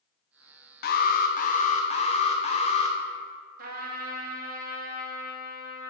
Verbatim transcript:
(no speech)